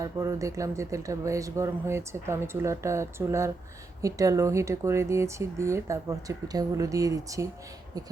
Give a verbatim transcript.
তারপরেও দেখলাম যে তেলটা বেশ গরম হয়েছে, তো আমি চুলাটা চুলার হিটটা লো হিটে করে দিয়েছি। দিয়ে তারপর হচ্ছে পিঠাগুলো দিয়ে দিচ্ছি।